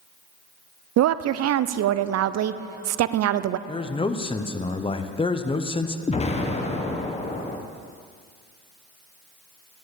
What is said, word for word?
Throw up your hands, he ordered loudly, stepping out of the way. There is no sense in our life. There is no sense...